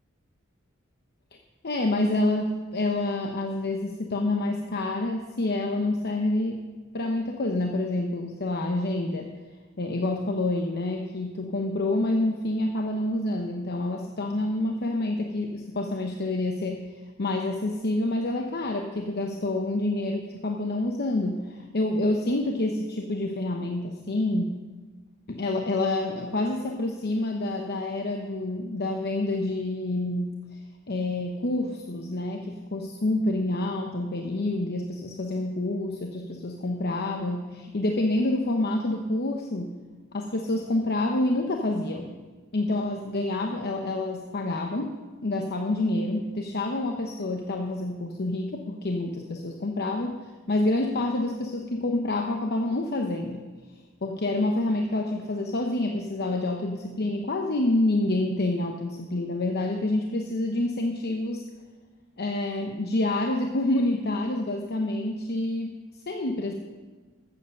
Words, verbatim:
É, mas ela ela às vezes se torna mais cara se ela não serve pra muita coisa, né, por exemplo, sei lá, agenda, eh, igual tu falou aí, né, que tu comprou, mas no fim acaba não usando, então ela se torna uma ferramenta que supostamente deveria ser mais acessível, mas ela é cara, porque tu gastou um dinheiro que tu acabou não usando. Eu eu sinto que esse tipo de ferramenta, assim, ela ela quase se aproxima da da era do da venda de eh, cursos, né, que ficou super em alta um período e as pessoas faziam curso, outras pessoas compravam, e dependendo do formato do curso, as pessoas compravam e nunca faziam. Então elas ganhavam ela elas pagavam, gastavam dinheiro, deixavam a pessoa que estava fazendo o curso rica, porque muitas pessoas compravam, mas grande parte das pessoas que compravam acabavam não fazendo, porque era uma ferramenta que ela tinha que fazer sozinha, precisava de autodisciplina e quase ninguém tem autodisciplina. A verdade é que a gente precisa de incentivos, eh, diários e comunitários, basicamente, sempre.